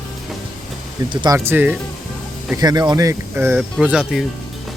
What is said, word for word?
কিন্তু তার চেয়ে এখানে অনেক প্রজাতির